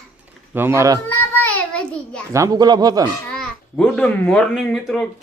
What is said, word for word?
તો અમારા જાંબુ ગુલાબ હતા ને. ગુડ મોર્નિંગ મિત્રો.